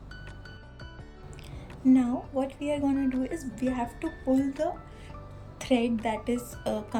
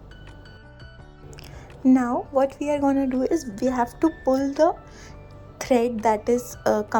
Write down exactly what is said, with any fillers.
Now what we are going to do is we have to pull the thread that is uh, coming